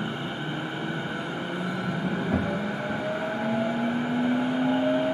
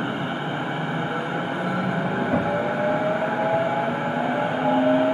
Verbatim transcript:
(no speech)